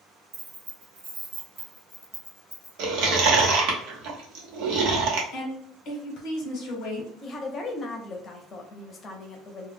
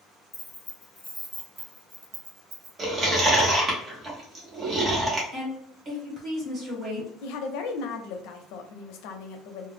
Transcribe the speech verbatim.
And if you please, Mister Wade, he had a very mad look, I thought, when he was standing at the window.